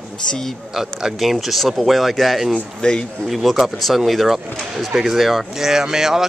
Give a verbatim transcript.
see a, a game just slip away like that, and they you look up and suddenly they're up as big as they are? Yeah, I mean, all I